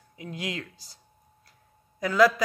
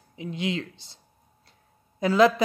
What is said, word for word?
in years, and let them